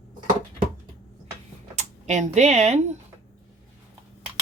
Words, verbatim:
And then